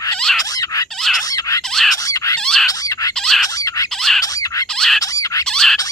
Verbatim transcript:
(no speech)